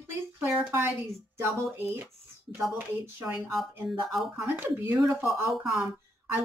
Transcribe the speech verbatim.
please clarify these double eights, double eights showing up in the outcome. It's a beautiful outcome.